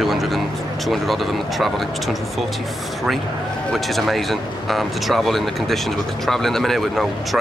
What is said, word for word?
two hundred and two hundred odd of them that travelled. It was two hundred forty-three, which is amazing um, to travel in the conditions we're travelling at the minute with no train.